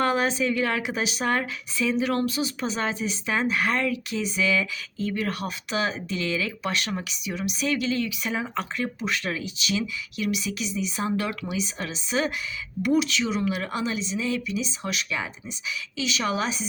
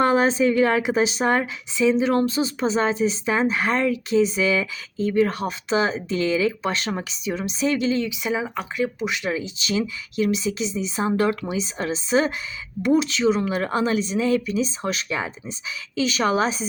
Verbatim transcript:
Merhabalar sevgili arkadaşlar. Sendromsuz Pazartesi'den herkese iyi bir hafta dileyerek başlamak istiyorum. Sevgili yükselen akrep burçları için yirmi sekiz Nisan dört Mayıs arası burç yorumları analizine hepiniz hoş geldiniz. İnşallah siz